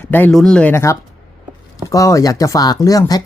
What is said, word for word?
ได้ลุ้นเลยนะครับก็อยากจะฝากเรื่องแพ็ค